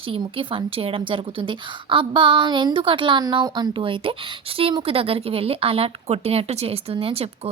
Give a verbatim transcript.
Sreemukhi fun చేయడం జరుగుతుంది. అబ్బా ఎందుకు అట్లా అన్నావు అంటూ అయితే శ్రీముఖి దగ్గరికి వెళ్ళి అలా కొట్టినట్టు చేస్తుంది అని చెప్పుకో